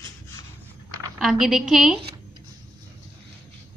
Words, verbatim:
आगे देखें,